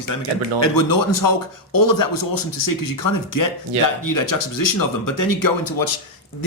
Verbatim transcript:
his name again? Edward Norton. Edward Norton's Hulk. All of that was awesome to see because you kind of get yeah. that, you know, juxtaposition of them. But then you go in to watch